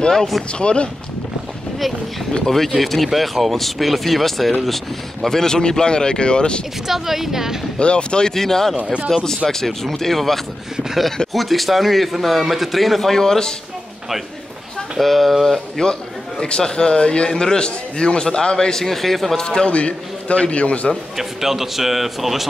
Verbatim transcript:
Ja, hoeveel is het geworden? Dat weet ik niet. Oh, weet je, heeft hij niet bijgehouden, want ze spelen vier wedstrijden. Dus... Maar winnen is ook niet belangrijk, hè, Joris? Ik vertel het wel hierna. Ja, vertel je het hierna? Nou, hij vertelt het straks even, dus we moeten even wachten. Goed, ik sta nu even uh, met de trainer van Joris. Hoi. Uh, jo ik zag uh, je in de rust die jongens wat aanwijzingen geven. Wat vertelde je? Vertel je die jongens dan? Ik heb verteld dat ze vooral rust